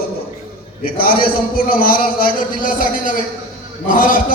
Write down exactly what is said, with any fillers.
हे कार्य संपूर्ण महाराष्ट्र रायगड जिल्ह्यासाठी नव्हे, महाराष्ट्र